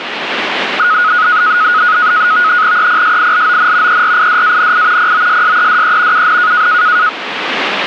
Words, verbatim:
(no speech)